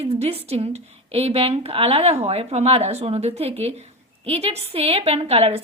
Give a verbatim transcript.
is distinct, এই bank আলাদা হয় from others অন্যদের থেকে, is its shape and color